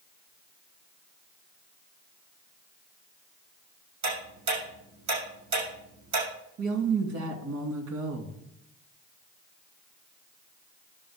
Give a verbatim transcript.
We all knew that long ago.